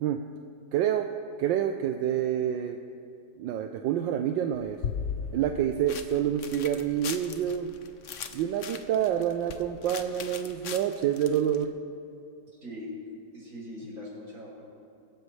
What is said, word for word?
Mm, Creo, creo que es de... No, de Julio Jaramillo no es. Es la que dice, solo un cigarrillo y una guitarra me acompañan en mis noches de dolor. Sí, sí, sí, sí, la he escuchado.